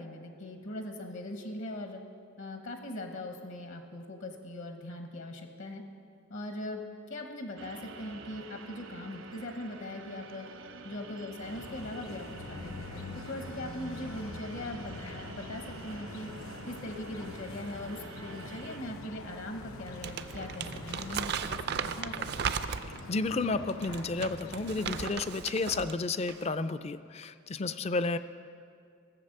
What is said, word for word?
में देखिए थोड़ा सा संवेदनशील है और काफ़ी ज़्यादा उसमें आपको फोकस की और ध्यान की आवश्यकता है। और क्या आप मुझे बता सकते हैं कि आपके जो काम है, जैसे आपने बताया कि आप जो आपका व्यवसाय है उसके अलावा भी आप कुछ कर रहे हैं, तो थोड़ा सा क्या आप मुझे दिनचर्या बता बता सकते हैं कि किस तरीके की दिनचर्या है और उस दिनचर्या में आपके लिए आराम का क्या क्या कर सकते हैं? जी बिल्कुल, मैं आपको अपनी दिनचर्या बताता हूँ। मेरी दिनचर्या सुबह छः या सात बजे से प्रारंभ होती है, जिसमें सबसे पहले